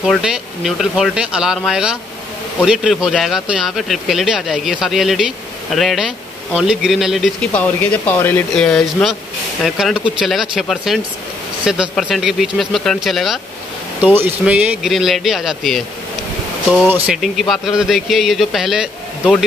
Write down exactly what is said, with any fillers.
Fault है, neutral fault है, alarm आएगा और ये ट्रिप हो जाएगा। तो यहाँ पे ट्रिप की एलईडी आ जाएगी। ये सारी एलईडी रेड है, ओनली ग्रीन एलईडी इसकी पावर की है। जब पावर एलईडी इसमें करंट कुछ चलेगा, छः परसेंट से दस परसेंट के बीच में इसमें करंट चलेगा तो इसमें ये ग्रीन एलईडी आ जाती है। तो सेटिंग की बात करें तो देखिए ये जो पहले दो